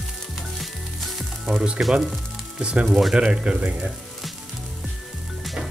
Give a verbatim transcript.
और उसके बाद इसमें वाटर ऐड कर देंगे।